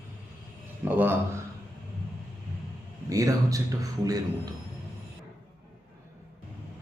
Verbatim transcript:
বাবা, মেয়েরা হচ্ছে একটা ফুলের মতো,